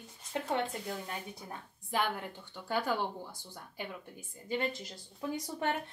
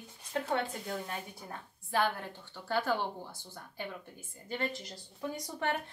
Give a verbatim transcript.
sprchovacie gely nájdete na závere tohto katalógu a sú za euro päťdesiatdeväť, čiže sú úplne super.